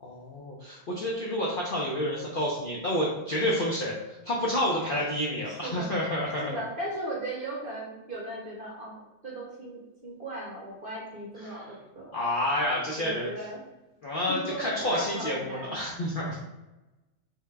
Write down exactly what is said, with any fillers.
哦，我觉得就如果他唱有没有人是告诉你，那我绝对封神。他不唱我都排在第一名。是的，是的，但是我觉得也有可能有的人觉得，哦，这都听听惯了，我不爱听这么老的歌。哎呀，这些人对对，啊，听就看创多了也要新节目呢。改改。